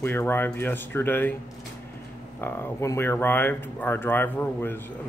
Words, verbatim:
We arrived yesterday. Uh, when we arrived, our driver was